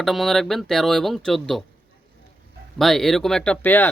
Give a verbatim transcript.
মনে রাখবেন তেরো এবং চোদ্দো। ভাই এরকম একটা পেয়ার